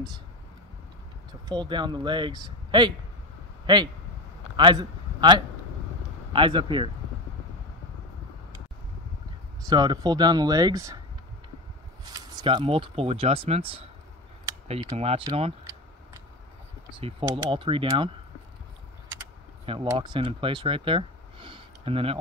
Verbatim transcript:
to fold down the legs. Hey, hey, eyes, eye, eyes up here. So to fold down the legs, it's got multiple adjustments that you can latch it on. So you fold all three down, and it locks in in place right there, and then it